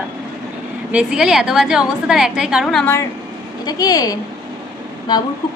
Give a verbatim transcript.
basically এত বাজে অবস্থা তার একটাই কারণ, আমার এটা কে বাবুর খুব